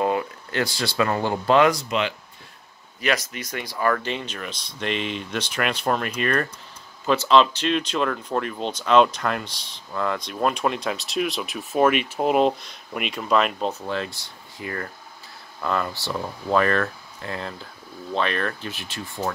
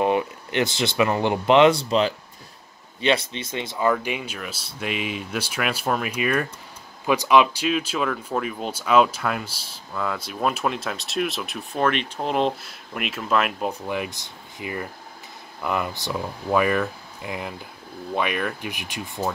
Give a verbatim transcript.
it's just been a little buzz, but yes, these things are dangerous. They this transformer here puts up to two hundred forty volts out times, uh, let's see, one twenty times two, so two forty total when you combine both legs here. Uh, so wire and wire gives you two forty.